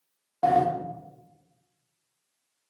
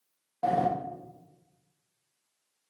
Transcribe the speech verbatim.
(no speech)